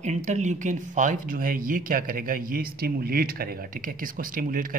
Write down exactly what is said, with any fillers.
Interleukin five जो है ये क्या करेगा, ये स्टिमुलेट करेगा, ठीक है। किसको स्टिमुलेट करेगा?